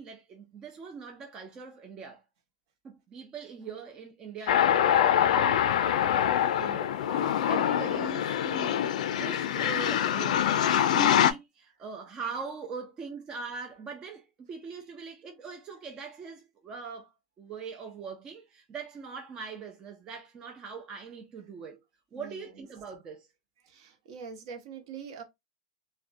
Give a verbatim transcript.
That this was not the culture of India. People here in India, um, everybody used to see uh, how uh, things are, but then people used to be like, it, oh, it's okay, that's his uh, way of working, that's not my business, that's not how I need to do it. What do you think Yes. about this? Yes, definitely.